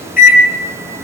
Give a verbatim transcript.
(no speech)